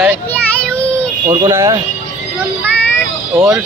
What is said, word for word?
और कौन आया? मम्मा। और